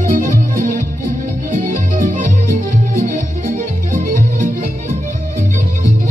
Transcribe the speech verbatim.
(no speech)